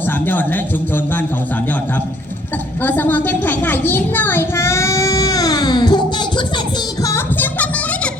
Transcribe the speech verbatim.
สามยอดและชุมชนบ้านเขาสามยอดครับอสมเข้มแข็งค่ะยิ้มหน่อยค่ะถูกใจชุดแฟนซีของเสียงประมือให้กับ